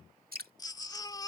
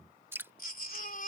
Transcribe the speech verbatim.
(no speech)